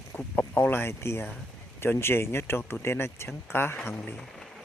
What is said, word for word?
cú bọc ao lại thì chọn dễ nhất trong tụi tên là trắng cá hàng liền